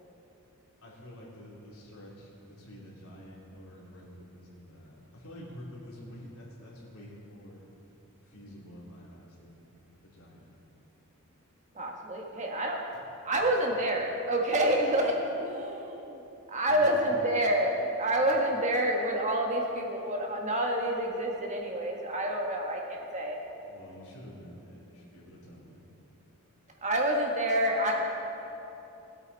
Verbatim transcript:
I feel like the, the stretch between the Giant or Brentwood isn't bad. I feel like Brentwood is way that's that's way more feasible in my eyes than the Giant. Possibly. Hey, I I wasn't there. Okay, like I wasn't there. I wasn't there when all of these people. When none of these existed anyway, so I don't know. I can't say. Well, you should have been there. You should be able to tell me. I wasn't there. I.